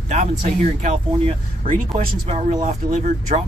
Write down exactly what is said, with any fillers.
Diamond Say here in California, or any questions about Real Life Delivered, drop